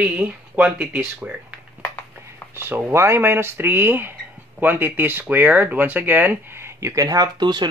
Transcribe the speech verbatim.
three quantity squared. So, y minus three quantity squared. Once again, you can have two solutions.